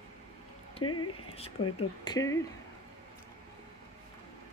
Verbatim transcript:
Okay, let's go to OK.